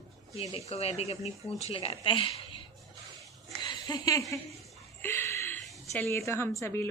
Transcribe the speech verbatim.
ये देखो वैदिक अपनी पूंछ लगाता है। चलिए तो हम सभी